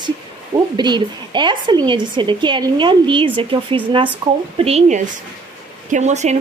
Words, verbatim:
o brilho. Essa linha de seda aqui é a linha lisa que eu fiz nas comprinhas que eu mostrei no